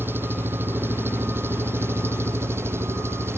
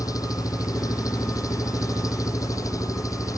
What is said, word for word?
(no speech)